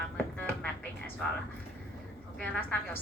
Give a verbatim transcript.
we make the mapping as well. Okay, let's start your